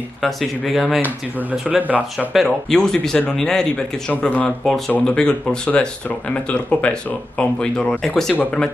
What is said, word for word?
classici piegamenti sulle, sulle braccia, però io uso i piselloni neri perché c'è un problema al polso, quando piego il polso destro e metto troppo peso fa un po' di dolore, e questi qua permettono